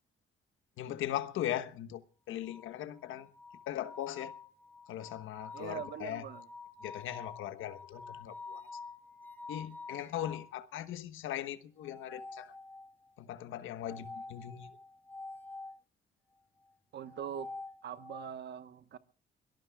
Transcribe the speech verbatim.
nyempetin waktu ya untuk keliling karena kan kadang kita nggak puas ya kalau sama Iya keluarga bener ya bang. jatuhnya sama keluarga lah itu kan kadang nggak puas. Ini pengen tahu nih apa aja sih selain itu tuh yang ada di sana tempat-tempat yang wajib dikunjungi. Untuk abang